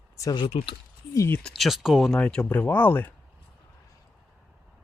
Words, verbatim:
Це вже тут і частково навіть обривали.